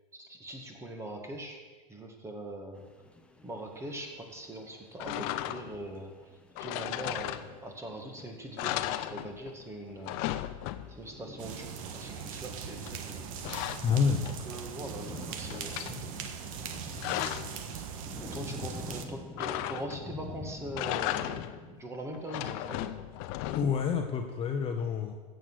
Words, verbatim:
Si, si tu connais Marrakech, je veux faire euh, Marrakech, passer ensuite à Agadir, euh, finalement à, à Tarazout, c'est une petite ville. Agadir, c'est une, euh, c'est une station de ski. C'est une petite ville. Ah ouais. Donc euh, voilà, donc, c'est- toi tu comptes, toi, tu auras aussi tes vacances euh, durant la même période. Ouais, à peu près, là dans,